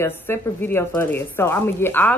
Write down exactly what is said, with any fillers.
a separate video for this. So I'm gonna get all